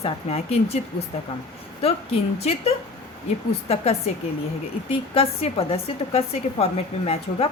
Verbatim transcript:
साथ में आए किंचित पुस्तकम, तो किंचित ये पुस्तक कस्य के लिए है, इति कस्य पदस्य, तो कस्य के फॉर्मेट में मैच होगा